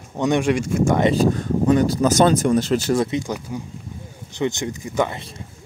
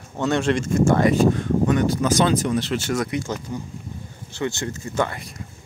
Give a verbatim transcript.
Вони вже відквітають. Вони тут на сонці, вони швидше заквітли, тому швидше відквітають.